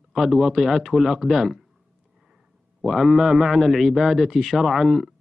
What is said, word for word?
قد وطئته الأقدام. وأما معنى العبادة شرعا